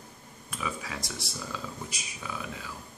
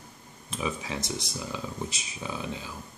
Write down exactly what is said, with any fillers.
of Panthers, uh, which are now